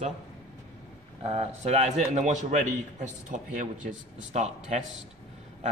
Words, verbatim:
So, uh, so that is it, and then once you're ready, you can press the top here, which is the start test.